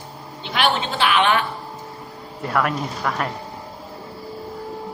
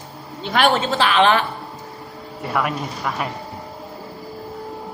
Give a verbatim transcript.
你拍我就不打了。只要你拍。